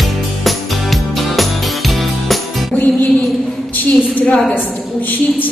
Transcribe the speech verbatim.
Вы имели честь, радость учить